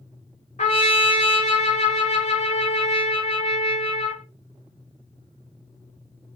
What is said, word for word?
(no speech)